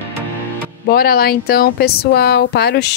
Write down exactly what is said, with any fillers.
Bora lá então, pessoal, para o